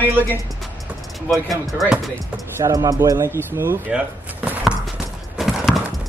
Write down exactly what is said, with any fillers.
ain't looking. My boy coming correct today. Shout out my boy Lanky Smooth. Yep.